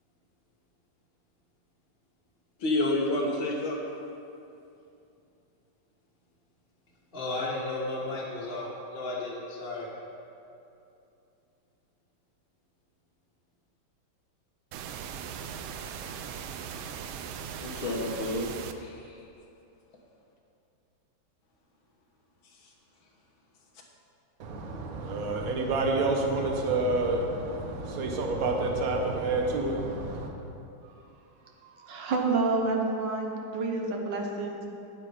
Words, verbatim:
Theo Fonseca. Oh, I didn't know my mic was on. No, I didn't. Sorry. I'm sorry about that. Uh, anybody else wanted to uh, say something about that topic and add to it? Hello, everyone. Greetings and blessings.